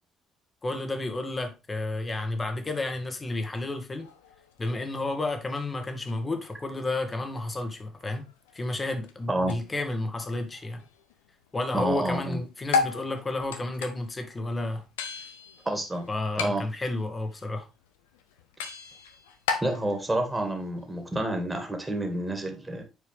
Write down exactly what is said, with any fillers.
كل ده بيقول لك آه، يعني بعد كده يعني الناس اللي بيحللوا الفيلم، بما ان هو بقى كمان ما كانش موجود، فكل ده كمان ما حصلش بقى، فاهم؟ في مشاهد اه بالكامل ما حصلتش يعني. ولا اه هو اه كمان، في ناس بتقول لك ولا هو كمان جاب موتوسيكل ولا. اصلا فكان اه حلو اه بصراحة. لا، هو بصراحة انا م- مقتنع ان احمد حلمي من الناس